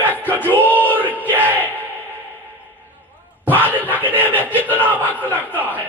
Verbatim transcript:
खजूर के फल लगने में कितना वक्त लगता है।